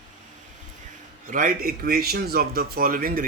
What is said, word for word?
Write equations of the following